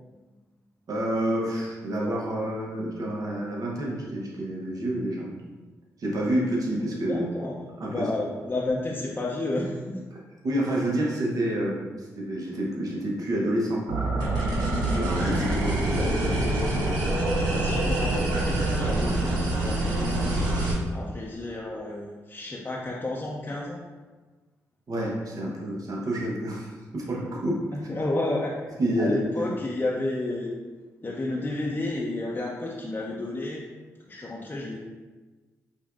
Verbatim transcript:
Heu, je devais avoir, heu, je devais la vingtaine, j'étais j'étais vieux déjà. J'ai pas vu petit parce que bon, D'accord. impossible. Bah, la vingtaine, c'est pas vieux. Oui, enfin, je veux dire, c'était, heu, c'était j'étais plus j'étais plus adolescent, quoi. Un petit peu. À vrai dire, heu, je sais pas, quatorze ans, quinze ans? Ouais, c'est un peu c'est un peu jeune pour le coup. Ouais, ouais. Il y À allait l'époque, il y avait il y avait le D V D et il y avait un pote qui me l'avait donné. Je suis rentré, je l'ai